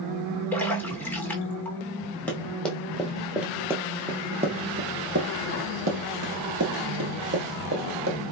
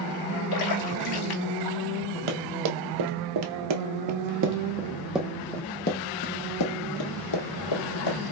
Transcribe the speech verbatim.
(no speech)